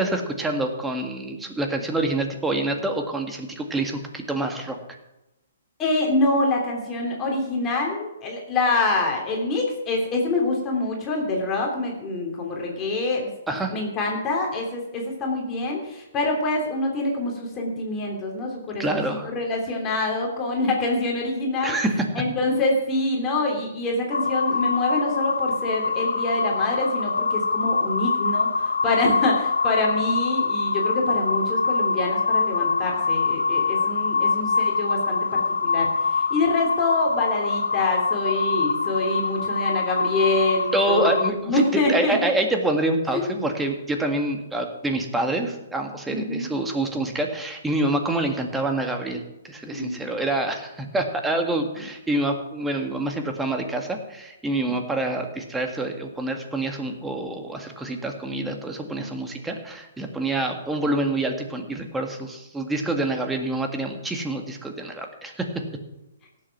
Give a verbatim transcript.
estás escuchando? ¿Con la canción original tipo vallenato o con Vicentico que le hizo un poquito más rock? Eh, no, la canción original, el, la, el mix, es, ese me gusta mucho, el del rock, me- mm, como reggae, me Ajá, encanta, ese, ese está muy bien, pero pues uno tiene como sus sentimientos, ¿no? Su corazoncito claro. relacionado con la canción original, entonces sí, ¿no? Y, y esa canción me mueve no solo por ser el Día de la Madre, sino porque es como un himno para, para mí y yo creo que para muchos colombianos para levantarse. e- e- Es un, es un sello bastante particular. Y de resto, baladitas, soy, soy mucho de Ana Gabriel, Oh, ah, soy... sí, te- ahí, ahí- ahí te pondré en pausa porque yo también, ah, de mis padres, ambos heredé su, su gusto musical, y mi mamá como le encantaba Ana Gabriel, te seré sincero, era algo, y mi mamá, bueno, mi mamá siempre fue ama de casa, y mi mamá para distraerse o poner, ponía su, o hacer cositas, comida, todo eso, ponía su música, y la ponía a un volumen muy alto, y, pon- y recuerdo sus, sus discos de Ana Gabriel, mi mamá tenía muchísimos discos de Ana Gabriel.